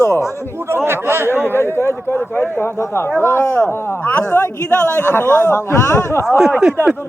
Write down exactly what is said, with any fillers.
খিদা লাগে